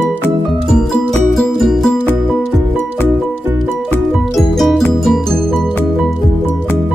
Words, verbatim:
(no speech)